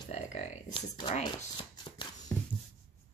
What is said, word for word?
Virgo. This is great.